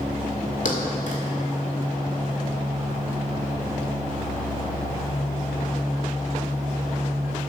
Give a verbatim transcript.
(no speech)